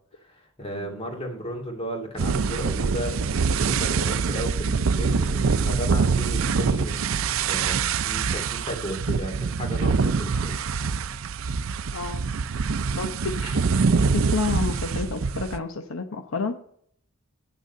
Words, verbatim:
آه، مارلين بروندو اللي هو اللي كان عامل دور ابوه ده في الاول في الفيلم، فده مع فيه الفيلم في تسليسة كده، كانت حاجة ناقصة في الفيلم. اه طب بتسمع مسلسلات او بتتفرج على مسلسلات مؤخرا؟